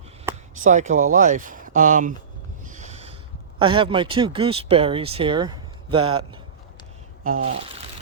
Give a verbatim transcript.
cycle of life. Um, I have my two gooseberries here that uh,